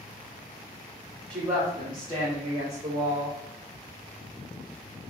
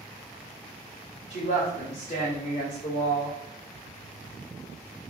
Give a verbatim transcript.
She left them standing against the wall.